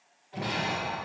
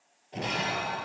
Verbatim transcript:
(no speech)